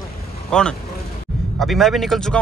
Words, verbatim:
कौन? अभी मैं भी निकल चुका हूँ।